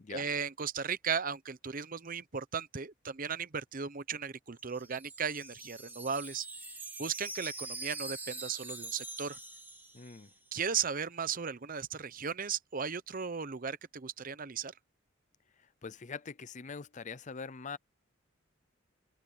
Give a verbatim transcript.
Ya. En Costa Rica, aunque el turismo es muy importante, también han invertido mucho en agricultura orgánica y energías renovables. Buscan que la economía no dependa solo de un sector. Mm. ¿Quieres saber más sobre alguna de estas regiones o hay otro lugar que te gustaría analizar? Pues fíjate que sí me gustaría saber más.